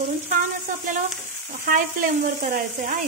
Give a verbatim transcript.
करून छान असं आपल्याला हाय फ्लेमवर करायचं आहे.